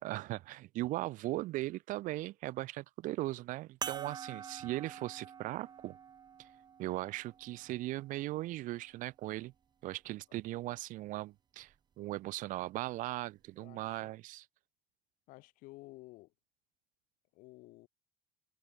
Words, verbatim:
E o avô dele também é bastante poderoso, né? Então, assim, se ele fosse fraco, eu acho que seria meio injusto, né, com ele. Eu acho que eles teriam, assim, uma, um emocional abalado e tudo Acho, mais. acho que o, o